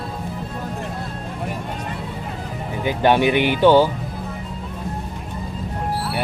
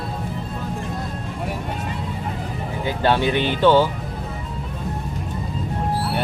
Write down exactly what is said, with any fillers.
Okay, dami rito oh.